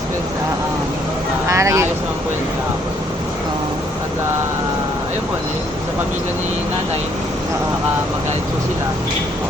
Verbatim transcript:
Oo. Ah, naging Naayos naman po yun kahapon. Oo. At ah, ayun po, sa pamilya ni nanay, Oo. baka magalit po sila.